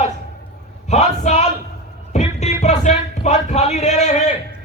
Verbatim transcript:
हर साल पचास परसेंट पद खाली रह रहे हैं।